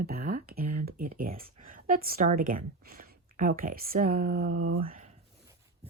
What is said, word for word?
back, and it is. Let's start again. Okay, so